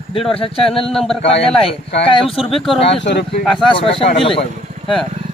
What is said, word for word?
दीड वर्षात channel number काढलेला आहे, कायमस्वरूपी करून देतो असं आश्वासन दिले. हा